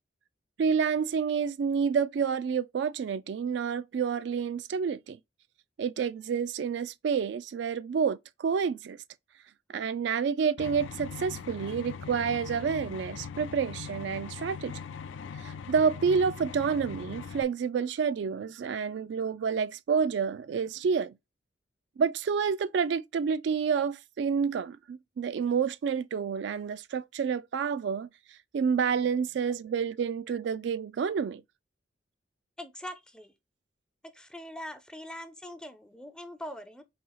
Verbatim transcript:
Freelancing is neither purely opportunity nor purely instability. It exists in a space where both coexist, and navigating it successfully requires awareness, preparation, and strategy. The appeal of autonomy, flexible schedules, and global exposure is real. But so is the predictability of income, the emotional toll, and the structural power imbalances built into the gig economy. Exactly. Like freela- freelancing can be empowering